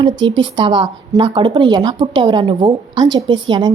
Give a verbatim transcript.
తీపిస్తావా? నా కడుపుని ఎలా పుట్టావురా నువ్వు అని చెప్పేసి అనగా